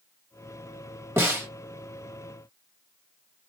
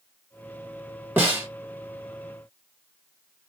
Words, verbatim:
(no speech)